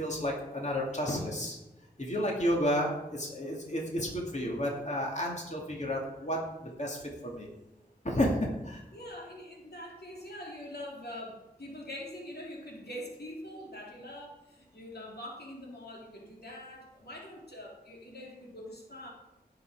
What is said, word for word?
feels like another task list. If you like yoga, it's it's it's, it's good for you, but uh, I'm still figuring out what the best fit for me. Yeah, in, in that case, yeah, you love uh, people gazing. You know, you could gaze people that you love. You love walking in the mall. You could do that. Why don't uh, you, you know? You could go to spa.